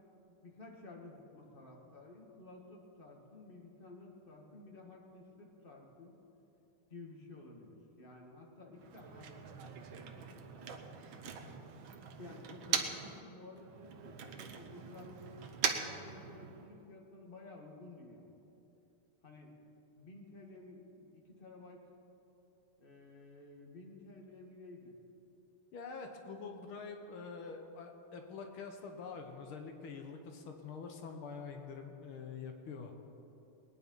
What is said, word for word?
birkaç yerde tutma taraftarıyım. Kulakta tutarsın, bilgisayarda tutarsın, bir de hard diskte tutarsın gibi bir şey olabilir. Yani hatta iki tane yani fiyatları bayağı uygun değil. Hani bin T L iki terabayt e, bin T L bileydi. Ya evet, Google Drive e, Apple'a kıyasla daha uygun. Özellikle yıllık satın alırsan bayağı indirim e, yapıyor.